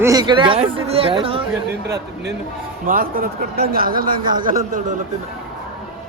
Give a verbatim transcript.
ನಿಂದ್ರ ಮಾಸ್ಕ್ ಹಚ್ಕೊಟ್ಟಂಗ ಆಗಲ್ಲ ನಂಗೆ ಆಗಲ್ಲ ಅಂತ ಹೇಳಲ್ಲ ತಿನ್ನ